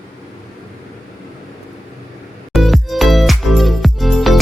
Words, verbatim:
(no speech)